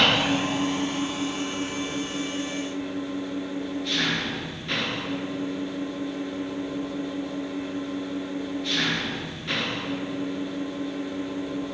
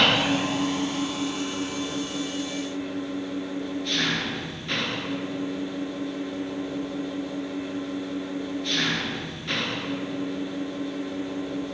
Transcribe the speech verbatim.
(no speech)